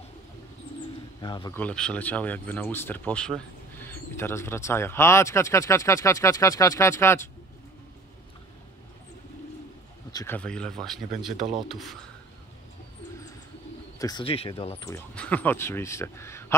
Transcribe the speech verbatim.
Ja w ogóle przeleciały, jakby na Uster poszły i teraz wracają. Chodź, chodź, chodź, chodź, chodź, chodź, chodź, chodź, chodź, chodź, chodź. No ciekawe, ile właśnie będzie dolotów. Tych, co dzisiaj dolatują. Oczywiście.